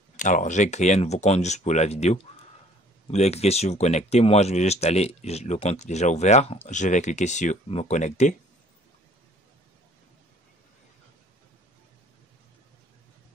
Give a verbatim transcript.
Alors, j'ai créé un nouveau compte juste pour la vidéo. Vous allez cliquer sur vous connecter. Moi, je vais juste aller, le compte est déjà ouvert. Je vais cliquer sur me connecter.